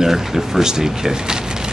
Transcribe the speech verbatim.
their, their first aid kit.